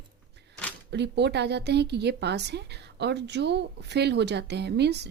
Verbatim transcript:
report आ जाते हैं कि ये पास हैं, और जो फेल हो जाते हैं मीन्स